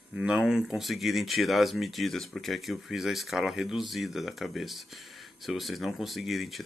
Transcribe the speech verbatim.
não conseguirem tirar as medidas, porque aqui eu fiz a escala reduzida da cabeça. Se vocês não conseguirem tirar